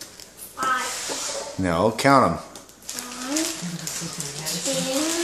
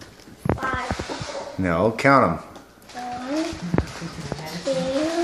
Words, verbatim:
Five. No, count them. One, two.